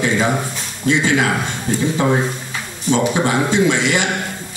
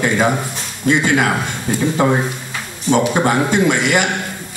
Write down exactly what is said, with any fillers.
kỳ đó như thế nào thì chúng tôi một cái bản tiếng Mỹ á,